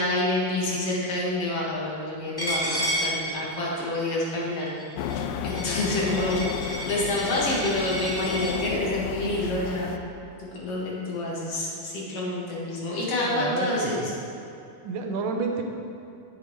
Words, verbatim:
አይኤንፒሲ ዘጋኝ ማለት ነው። እንግዲህ አልኳቸው ወይ ያስቀምጣል es tan fácil, pero me imagino que es muy lindo ya, lo que tú haces simplemente mismo. Y cada cuánto haces. Normalmente